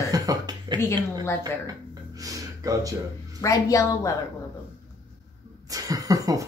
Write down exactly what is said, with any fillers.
Okay. Vegan leather. Gotcha. Red, yellow leather.